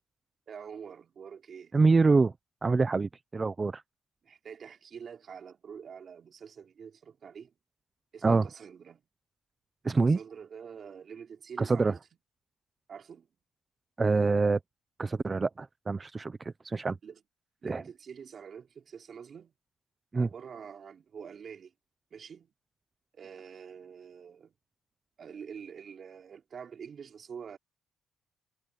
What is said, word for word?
يا عمر اخبارك ايه؟ أميرو، عامل ايه يا حبيبي؟ ايه الأخبار؟ محتاج احكي لك على برو... على مسلسل جديد اتفرجت عليه اسمه اه. كاساندرا. اسمه ايه؟ كاساندرا ده ليميتد سيريز على كاسادرا. نتفلكس. عارفه؟ آه. كاسادرا، لا لا، ما شفتوش قبل كده، ما سمعتش عنه. إيه. ليميتد سيريز على نتفلكس لسه نازله. مم. عباره عن هو الماني. ماشي. آه... ال... ال... ال... البتاع بالانجلش بس هو